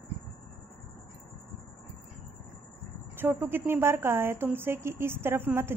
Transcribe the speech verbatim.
छोटू कितनी बार कहा है तुमसे कि इस तरफ मत